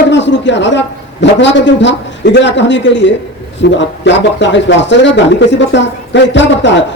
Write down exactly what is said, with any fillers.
शुरू किया। राजा धड़फड़ा करके उठा, गया कहने के लिए क्या बकता है, इसको आश्चर्य लगा, गाली कैसे बकता है, कहे क्या बकता है,